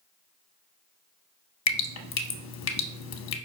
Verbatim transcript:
(no speech)